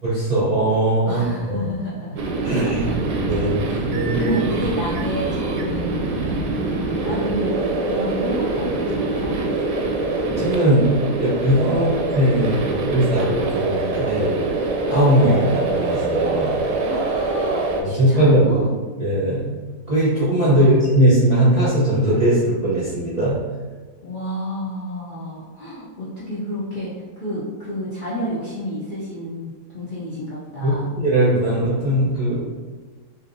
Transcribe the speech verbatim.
벌써 어 네. 어 되게 남의 작품 남의 그런 영화가 되게 좋아하세요? 저는 여 유럽에 오래 살았는데 아홉 명이 가족이 있어요. 아. 저차가 예 거의 조금만 더 열심히 했으면 한 다섯 정도 됐을 뻔했습니다. 와. 어떻게 그렇게 그 그 자녀 욕심이 있으신 동생이신가 보다. 욕심이라기보다는 어떤 그